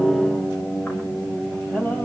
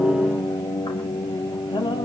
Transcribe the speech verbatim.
Hello.